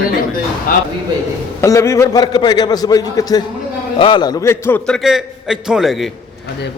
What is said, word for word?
ਲੈ ਵੀ ਫਿਰ ਫਰਕ ਪੈ ਗਿਆ ਬਸ ਬਾਈ ਜੀ। ਕਿੱਥੇ ਆਹ ਲਾ ਲਓ ਵੀ ਇੱਥੋਂ ਉਤਰ ਕੇ ਇੱਥੋਂ ਲੈ ਗਏ।